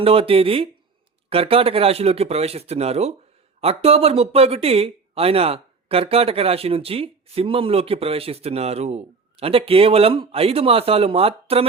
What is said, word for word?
రెండవ తేదీ కర్కాటక రాశిలోకి ప్రవేశిస్తున్నారు. అక్టోబర్ ముప్పై ఒకటి ఆయన కర్కాటక రాశి నుంచి సింహంలోకి ప్రవేశిస్తున్నారు. అంటే కేవలం ఐదు మాసాలు మాత్రమే